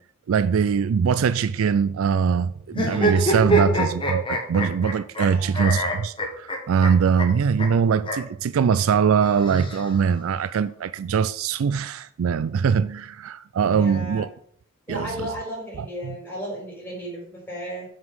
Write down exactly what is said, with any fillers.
like the butter chicken. Uh, I mean, they serve that as well, like butter, butter uh, chicken sauce. And um, yeah, you know, like tik- tikka masala. Like, oh man, I, I can I can just, oof, man. um, Yeah. well, No, yeah. I So love I love Indian. I love Indi- Indian buffet.